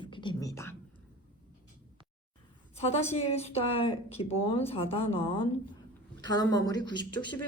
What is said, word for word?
이렇게 됩니다. 사 일 수달 기본 사 단원 단원 마무리 구십 쪽 십일